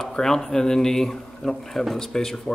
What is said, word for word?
crown, and then the, I don't have the spacer for